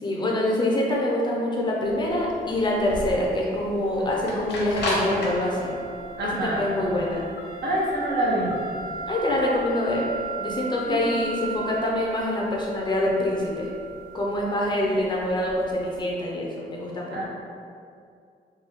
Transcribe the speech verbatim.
Sí, bueno, de Cenicienta me gusta mucho la primera y la tercera, que es como, hace como un viaje en el mundo, algo así. Esa también Ajá. es muy buena. Ah, esa no la vi. Ay, te la recomiendo ver. Yo siento que ahí se enfoca también más en la personalidad del príncipe, cómo es más el enamorado con Cenicienta y eso, me gusta mucho. Ah,